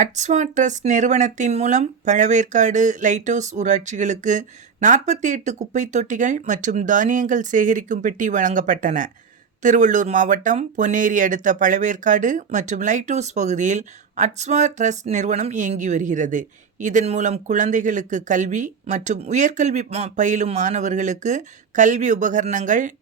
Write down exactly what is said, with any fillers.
அட்ஸ்வா trust நிறுவனத்தின் மூலம் Pazhaverkadu light house ஊராட்சிகளுக்கு நாற்பத்தி எட்டு குப்பை தொட்டிகள் மற்றும் தானியங்கள் சேகரிக்கும் பெட்டி வழங்கப்பட்டன. திருவள்ளூர் மாவட்டம் பொன்னேரி அடுத்த பழவேற்காடு மற்றும் லைட் ஹவுஸ் பகுதியில் அட்ஸ்வா ட்ரஸ்ட் நிறுவனம் இயங்கி வருகிறது. இதன் மூலம் குழந்தைகளுக்கு கல்வி மற்றும் உயர்கல்வி பயிலும் மாணவர்களுக்கு கல்வி உபகரணங்கள்,